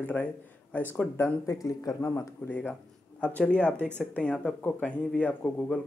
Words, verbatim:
रहा है और इसको डन पे क्लिक करना मत भूलिएगा। अब चलिए आप देख सकते हैं यहाँ पे आपको कहीं भी आपको गूगल